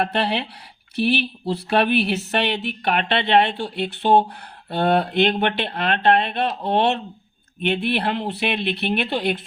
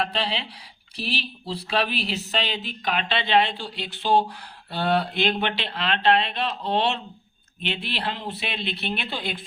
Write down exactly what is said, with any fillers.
आता है कि उसका भी हिस्सा यदि काटा जाए तो एक सौ एक बटे आठ आएगा, और यदि हम उसे लिखेंगे तो एक